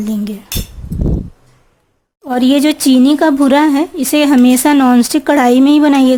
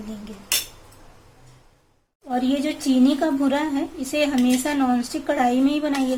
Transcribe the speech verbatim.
लेंगे। और ये जो चीनी का भूरा है इसे हमेशा नॉनस्टिक कढ़ाई में ही बनाइए।